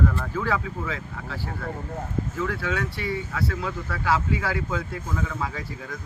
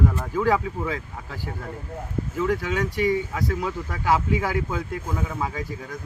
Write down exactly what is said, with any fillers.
झाला, जेवढी आपली पोरं आहेत आकाश शेठ झाले, जेवढे सगळ्यांची असे मत होता की आपली गाडी पळते, कोणाकडे मागायची गरज